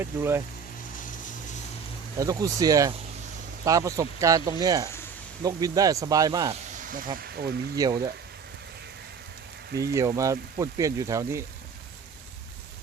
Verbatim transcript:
อยู่เลยแต่นกคูเซียตามประสบการณ์ตรงเนี้ยนกบินได้สบายมากนะครับโอ้ยมีเหยี่ยวเนี่ยมีเหยี่ยวมาป้วนเปี้ยนอยู่แถวนี้